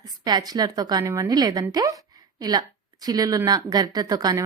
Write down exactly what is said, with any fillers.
స్పాచులర్తో కానివ్వండి, లేదంటే ఇలా చిల్లులున్న గరిటెతో కానివ్వండి